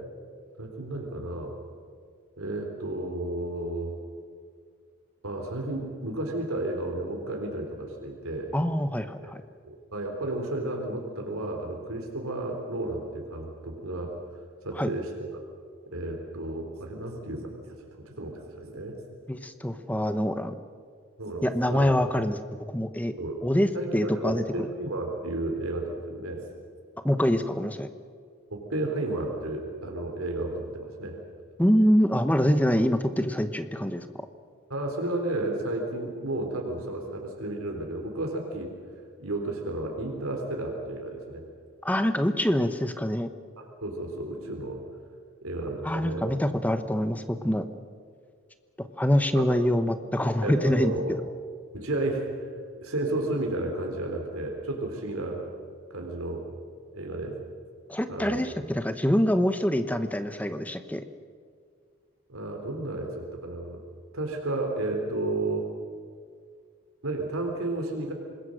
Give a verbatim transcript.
最近何かな、えー、っとあ最近昔見た映画をねもう一回見たりとかしていて、ああ、はいはいはい。あやっぱり面白いなと思ったのはあのクリストファー・ローランっていう監督が撮はい。影してた、えー、っとあれなんていうんだっけ、ちょっと待ってくださいね。クリストファー・ノーラン。ローラいや、ン名前はわかるんですけど、僕も、え、オデッ最近セイとか出てくる。オッペンハイマーっていう映画撮ってるね。あ、もう一回いいですか？ごめんなさい。オッペンハイマーっていうあの映画を撮ってますね。うーん、あ、まだ出てない。今撮ってる最中って感じですか？あそれはね、最近もう多分探してみるんだけど、僕はさっき言おうとしたのはインターステラーっていう映画ですね。あ、なんか宇宙のやつですかね。そうそうそう、宇宙の映画なんですあ、なんか見たことあると思います、僕も。ちょっと話の内容を全く覚えてないんですけど。打ち合い、戦争するみたいな感じじゃなくて、ちょっと不思議な感じの映画で。これってあれでしたっけ？なんか自分がもう一人いたみたいな最後でしたっけ？あどんなやつだったかな。確か、えっ、ー、と、何か探検をしに